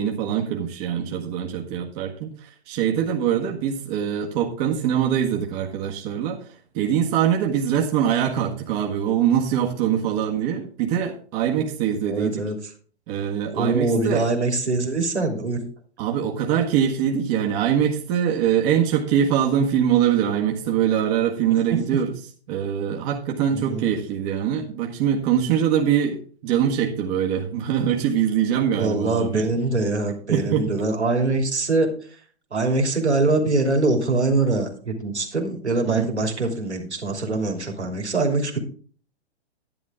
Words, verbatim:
Yeni falan kırmış yani çatıdan çatıya atlarken. Şeyde de bu arada biz e, Top Gun'ı sinemada izledik arkadaşlarla. Dediğin sahnede biz resmen ayağa kalktık abi. O nasıl yaptı onu falan diye. Bir de IMAX'te Evet, izlediydik. evet. E, Oo, bir de IMAX'te IMAX'te izlediysen. Uy. abi o kadar keyifliydi ki yani IMAX'te e, en çok keyif aldığım film olabilir. IMAX'te böyle ara ara filmlere gidiyoruz. E, hakikaten Hı çok hı. keyifliydi yani. Bak şimdi konuşunca da bir canım çekti böyle. Açıp izleyeceğim galiba Vallahi abi. benim de ya, benim de. Ben IMAX'e IMAX'e galiba bir herhalde Oppenheimer'a gitmiştim. Ya da belki başka bir filme gitmiştim. Hatırlamıyorum çok IMAX'e. IMAX